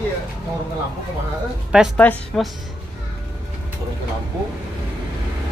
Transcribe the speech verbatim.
Tes tes bos. Turun ke Lampung.